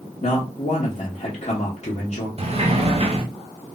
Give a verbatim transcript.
Not one of them had come up to enjoy it.